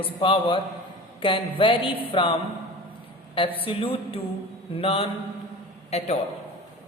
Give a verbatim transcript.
power can vary from absolute to none at all.